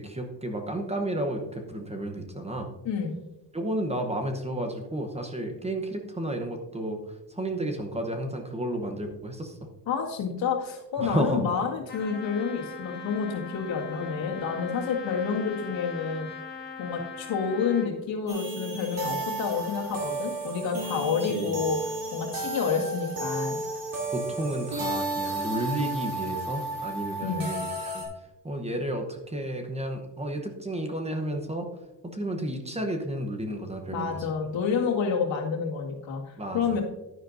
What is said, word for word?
귀엽게 막 깜깜이라고 이렇게 부른 별명도 있잖아. 응. 요거는 나 마음에 들어가지고 사실 게임 캐릭터나 이런 것도 성인 되기 전까지 항상 그걸로 만들고 했었어. 아, 진짜? 어, 나는 마음에 드는 별명이 있어. 나 그런 건 잘 기억이 안 나네. 나는 사실 별명들 중에는 뭔가 좋은 느낌으로 주는 별명이 없었다고 생각하거든? 우리가 다 그치. 어리고 뭔가 치기 어렸으니까. 보통은 다 그냥 놀리기 위해서 음, 아니면은 그냥 어 얘를 어떻게 그냥 어 얘 특징이 이거네 하면서 어떻게 보면 되게 유치하게 그냥 놀리는 거잖아 별명 맞아. 만들면. 놀려먹으려고 만드는 거니까. 맞아. 그러면